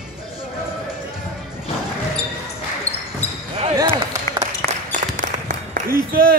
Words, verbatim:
Yes. Ethan.